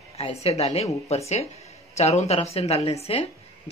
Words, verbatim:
ऐसे डालें ऊपर से, चारों तरफ से डालने से